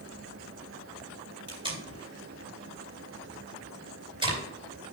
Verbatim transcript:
(no speech)